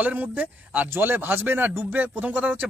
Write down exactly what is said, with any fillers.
জলের মধ্যে, আর জলে ভাসবে না ডুববে। প্রথম কথা হচ্ছে